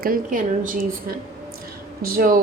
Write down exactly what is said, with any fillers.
कल की एनर्जीज हैं जो